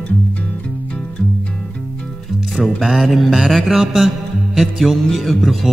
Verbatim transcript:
Frau Bären im Bärengraben hat die Junge bekommen.